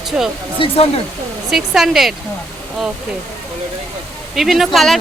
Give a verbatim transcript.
six hundred six hundred okay বিভিন্ন colour